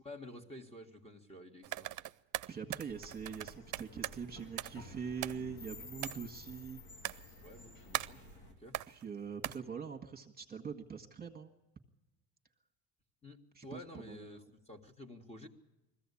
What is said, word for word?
Ouais, Melrose Place, ouais, je le connais celui-là, il est excellent. Puis après, il y, y a son feat avec S T M, j'ai bien kiffé, il y a Mood aussi. Ouais, bon, ok. Puis euh, après, voilà, après son petit album, il passe crème. Hein. Mmh. Ouais, non, mais c'est un très très bon projet.